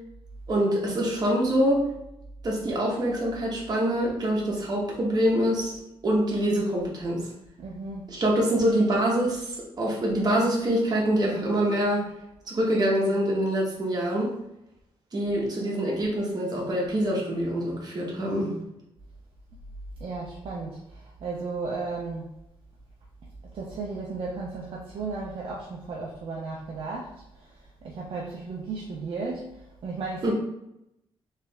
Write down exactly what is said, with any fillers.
Und es ist schon so, dass die Aufmerksamkeitsspanne, glaube ich, das Hauptproblem ist und die Lesekompetenz. Mhm. Ich glaube, das sind so die Basis, auf, die Basisfähigkeiten, die einfach immer mehr zurückgegangen sind in den letzten Jahren, die zu diesen Ergebnissen jetzt auch bei der PISA-Studie und so geführt haben. Ja, spannend. Also ähm, tatsächlich, das mit der Konzentration, da habe ich halt auch schon voll oft drüber nachgedacht. Ich habe halt Psychologie studiert und ich meine, es